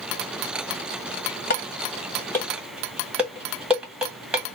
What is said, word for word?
(no speech)